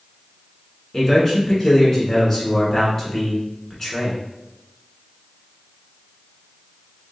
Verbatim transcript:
A virtue peculiar to those who are about to be betrayed.